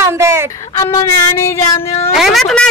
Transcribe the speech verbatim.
अम्मा मैं नहीं जानती हूँ।